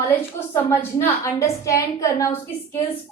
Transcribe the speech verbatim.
knowledge को समझना, understand करना, उसकी स्किल्स